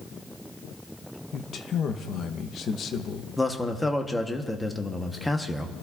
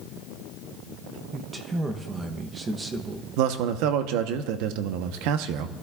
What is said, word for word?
You terrify me, said Sybil. Thus, when Othello judges that Desdemona loves Cassio,